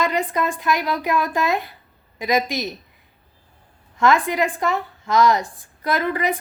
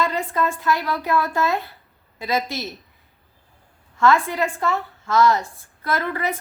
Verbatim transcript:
रस का स्थायी भाव क्या होता है? रति। हास्य रस का हास। करुण रस